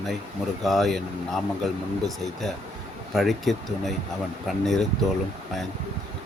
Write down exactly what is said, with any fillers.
துணை முருகா எனும் நாமங்கள் முன்பு செய்த பழிக்கு துணை அவன் பன்னிரு தோளும் பயன்